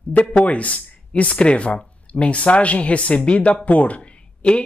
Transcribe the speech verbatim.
Depois, escreva mensagem recebida por e